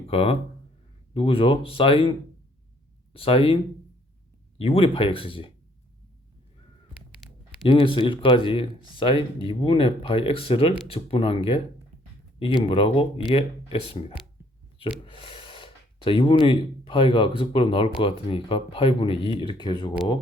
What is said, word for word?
그러니까 누구죠? 사인 사인 이분의 파이 x지. 영에서 일까지 사인 이분의 파이 x를 적분한 게 이게 뭐라고? 이게 s입니다. 그렇죠? 자, 이분의 파이가 그 적분으로 나올 것 같으니까 파이분의 이 이렇게 해주고